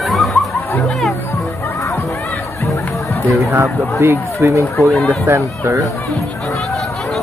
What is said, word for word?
They have the big swimming pool in the center.